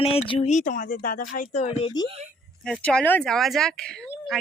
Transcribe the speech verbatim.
মানে জুহি তোমাদের দাদা ভাই তো রেডি, চলো যাওয়া যাক।